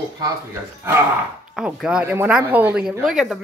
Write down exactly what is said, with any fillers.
Past me, goes, ah! Oh, God. And when I'm holding him, look at the